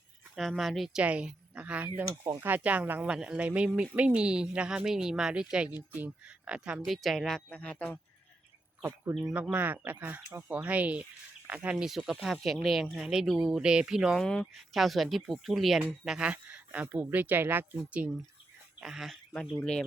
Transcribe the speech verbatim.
นะมาด้วยใจนะคะเรื่องของค่าจ้างรางวัลอะไรไม่ไม่มีนะคะไม่มีมาด้วยใจจริงๆทำด้วยใจรักนะคะต้องขอบคุณมากๆนะคะก็ขอให้ท่านมีสุขภาพแข็งแรงค่ะได้ดูแลพี่น้องชาวสวนที่ปลูกทุเรียนนะคะปลูกด้วยใจรักจริงๆนะคะมาดูแล